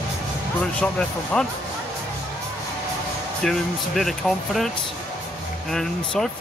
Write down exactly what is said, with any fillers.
Brilliant shot there from Hunt. Give him a bit of confidence and so forth.